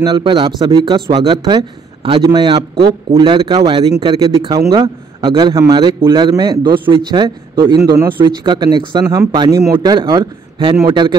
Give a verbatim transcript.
Channel पर आप सभी का स्वागत है। आज मैं आपको कूलर का वायरिंग करके दिखाऊंगा। अगर हमारे कूलर में दो स्विच है तो इन दोनों स्विच का कनेक्शन हम पानी मोटर और फैन मोटर के